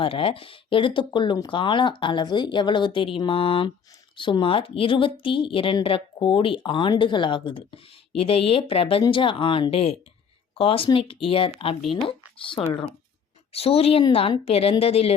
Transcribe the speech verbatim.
வர எடுத்துக்கொள்ளும் கால அளவு எவ்வளவு தெரியுமா? சுமார் இருபத்தி இரண்டரை கோடி ஆண்டுகள் ஆகுது. இதையே பிரபஞ்ச ஆண்டு, காஸ்மிக் இயர் அப்படின்னு சொல்கிறோம். சூரியன் தான் பிறந்ததிலிருந்து